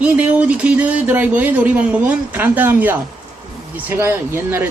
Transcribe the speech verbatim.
이 네오 디케이드 드라이버의 놀이 방법은 간단합니다. 제가 옛날에